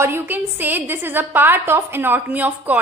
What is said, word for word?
or you can say this is a part of anatomy of cotton.